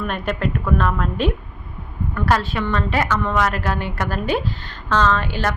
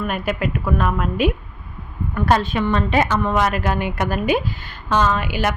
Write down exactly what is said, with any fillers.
అయితే పెట్టుకున్నామండి. కలశం అంటే అమ్మవారు కానీ కదండి, ఇలా